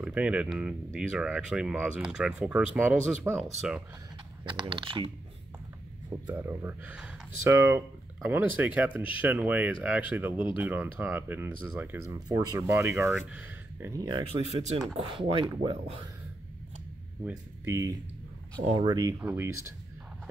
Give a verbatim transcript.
painted, and these are actually Mazu's Dreadful Curse models as well. So we're going to cheat, flip that over. So I want to say Captain Shen Wei is actually the little dude on top, and this is like his enforcer bodyguard, and he actually fits in quite well with the already released